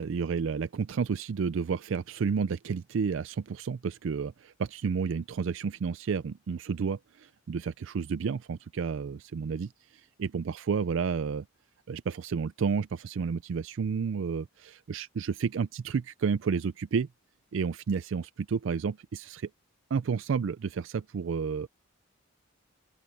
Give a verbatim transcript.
Il y aurait la la contrainte aussi de devoir faire absolument de la qualité à cent pour cent parce que, heu, à partir du moment où il y a une transaction financière, on on se doit de faire quelque chose de bien. Enfin, en tout cas, heu, c'est mon avis et bon, parfois, voilà, heu, j'ai pas forcément le temps, j'ai pas forcément la motivation, heu, je je fais qu'un petit truc quand même pour les occuper et on finit la séance plus tôt, par exemple et ce serait impensable de faire ça pour, heu